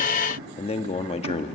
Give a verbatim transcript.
and then go on my journey.